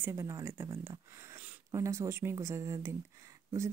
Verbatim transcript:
से बना लेता बंदा, वरना सोच में ही गुजर जाता दिन।